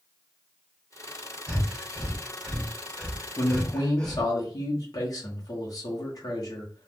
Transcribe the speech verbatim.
When the queen saw the huge basin full of silver treasure,